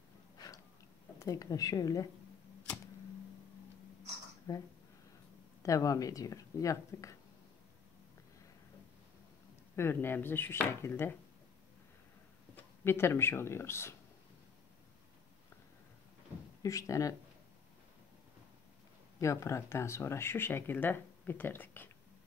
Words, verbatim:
Tekrar şöyle ve devam ediyor. Yaktık. Örneğimizi şu şekilde bitirmiş oluyoruz. üç tane yapraktan sonra şu şekilde bitirdik.